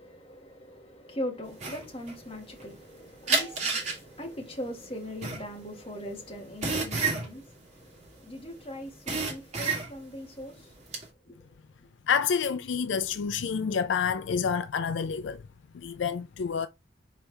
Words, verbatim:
Kyoto. That sounds magical. I, s- I picture scenery, bamboo forest, and ancient ruins. Did you try sushi fresh from the source? Absolutely, the sushi in Japan is on another level. We went to a